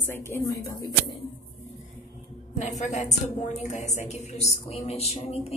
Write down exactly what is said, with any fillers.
It's like in my belly button. And I forgot to warn you guys, like if you're squeamish or anything,